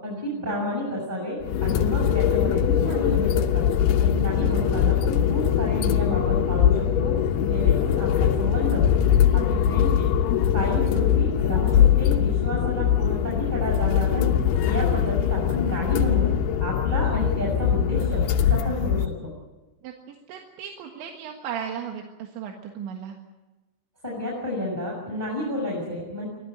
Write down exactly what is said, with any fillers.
अगदी प्रामाणिक असावे आणि मग त्याच्यामध्ये काही लोकांना खूप सारे नियम आपण पाळू शकतो जेणेकरून आपल्या संबंध आपली फ्रेंडशिप कायमस्वरूपी राहू शकते. विश्वासाला कोणताही तडा झाला नाही या पद्धतीत आपण गाणी म्हणून आपला आणि त्याचा उद्देश सफल करू शकतो. नक्कीच. तर ते कुठले नियम पाळायला हवेत असं वाटतं तुम्हाला? सगळ्यात पहिल्यांदा नाही बोलायचे म्हणजे